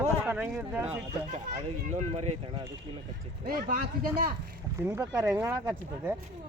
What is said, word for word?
ಅದು ಇನ್ನೊಂದು ಮರಿ ಐತಣ್ಣ, ಅದಕ್ಕಿನ್ನ ಕಚ್ಚುತ್ತೆ. ತಿನ್ಬೇಕಾದ್ರೆ ಹೆಂಗಣ ಕಚ್ಚುತ್ತದೆ?